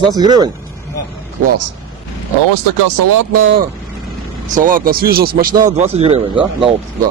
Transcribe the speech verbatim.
двадцять гривень? Так. Клас. А ось така салатна, салатна свіжа, смачна, двадцять гривень, да? На опт, да.